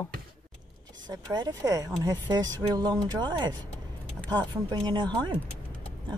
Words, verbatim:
Just so proud of her on her first real long drive, apart from bringing her home. I